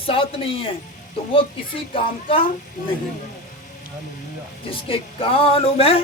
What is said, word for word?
साथ नहीं है तो वो किसी काम का नहीं। जिसके कान में